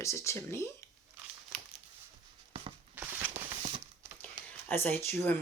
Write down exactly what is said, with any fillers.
There's a chimney. As I drew in